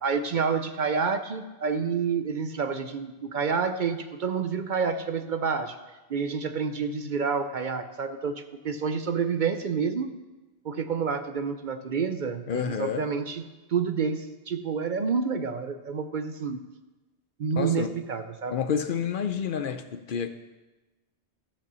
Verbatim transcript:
Aí eu tinha aula de caiaque, aí eles ensinavam a gente no caiaque, aí, tipo, todo mundo vira o caiaque de cabeça para baixo. E aí a gente aprendia a desvirar o caiaque, sabe? Então, tipo, questões de sobrevivência mesmo, porque como lá tudo é muito natureza, uhum. Eles, obviamente, tudo deles, tipo, era, é muito legal, era, é uma coisa, assim, Nossa, inexplicável, sabe? É uma coisa que eu não imagino, né? Tipo, ter